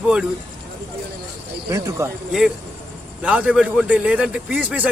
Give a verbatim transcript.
వెంట్రుక నాతో పెట్టుకుంటే లేదంటే పీస్ పీస్